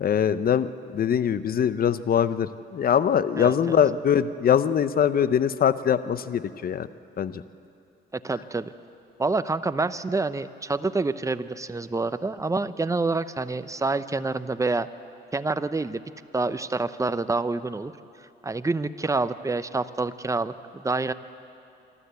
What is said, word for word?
Ee, nem dediğin gibi bizi biraz boğabilir. Ya ama Evet, yazın evet. da böyle yazın da insan böyle deniz tatili yapması gerekiyor yani bence. E tabii tabii. Valla kanka Mersin'de hani çadır da götürebilirsiniz bu arada ama genel olarak hani sahil kenarında veya kenarda değil de bir tık daha üst taraflarda daha uygun olur. Hani günlük kiralık veya işte haftalık kiralık daire